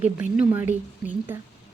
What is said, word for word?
ಬೆನ್ನು ಮಾಡಿ ನಿಂತ